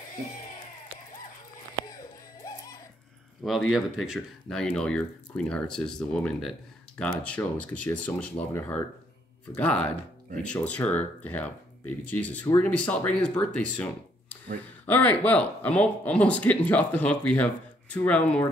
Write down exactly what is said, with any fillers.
Well, you have the picture. Now you know your Queen of Hearts is the woman that God chose because she has so much love in her heart for God. Right. He chose her to have baby Jesus, who we're going to be celebrating his birthday soon. Right. All right, well, I'm almost getting you off the hook. We have two round more